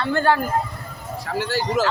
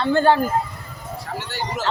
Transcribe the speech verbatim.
আমি জানি সামনে যাই ঘুরো